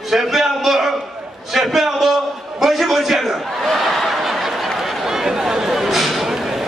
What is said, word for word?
Super bon, super bon, moi j'ai mon